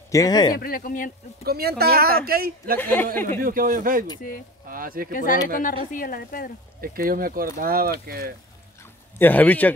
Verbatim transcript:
¿Quién es ella? Siempre le comienta. ¿Comienta? ¿Comienta? Ok. La, en, en los vivos que hago en Facebook. Sí. Ah, sí, es que, que sale me, con la Rosilla, la de Pedro. Es que yo me acordaba que... Sí.